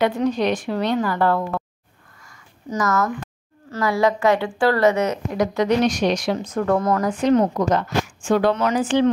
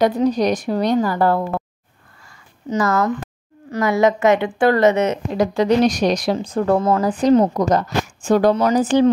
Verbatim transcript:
ഇട്ടതിന് ശേഷമേ നടാവൂ. നാം നല്ല കരുത്തുള്ളത് എടുത്തതിന് ശേഷം സുഡോമോണസിൽ മുക്കുക. സുഡോമോണസിൽ